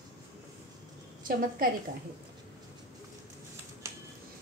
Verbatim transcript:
चमत्कारिक आहेत.